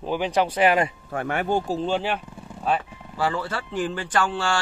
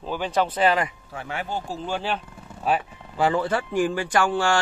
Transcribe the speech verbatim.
Ngồi bên trong xe này thoải mái vô cùng luôn nhá. Đấy. Và nội thất nhìn bên trong